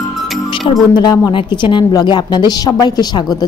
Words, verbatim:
নমস্কার বন্ধুরা, মনার kitchen and ব্লগে আপনাদের সবাইকে স্বাগত